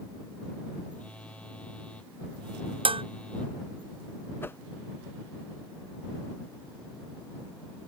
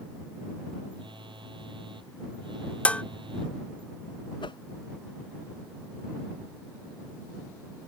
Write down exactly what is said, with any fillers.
(no speech)